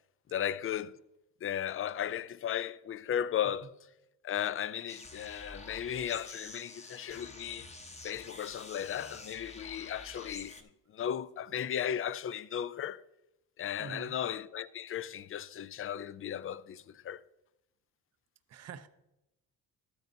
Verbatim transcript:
that I could uh, identify with her. But uh, I mean, it, uh, maybe after a minute you can share with me Facebook or something like that, and maybe we actually know. uh, Maybe I actually know her, and I don't know. It might be interesting just to chat a little bit about this with her.